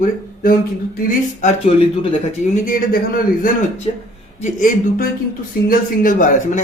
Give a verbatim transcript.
দেখুন কিন্তু তিরিশ আর চল্লিশ দুটো দেখাচ্ছে। ইউনিকে এটা দেখানোর রিজন হচ্ছে যে এই দুটোই কিন্তু সিঙ্গেল সিঙ্গেল বার আছে, মানে